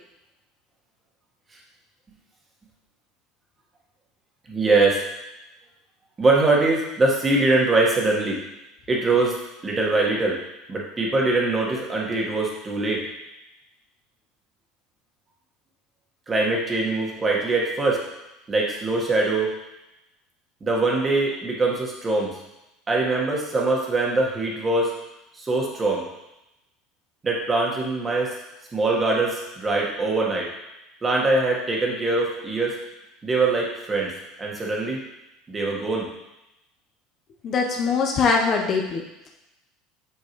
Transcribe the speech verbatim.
Yes, what hurt is the sea didn't rise suddenly. It rose little by little, but people didn't notice until it was too late. Climate change moved quietly at first, like slow shadow. The one day becomes a storm. I remember summers when the heat was so strong that plants in my s- small gardens dried overnight. Plant I had taken care of years, they were like friends, and suddenly they were gone. That's most have hurt deeply.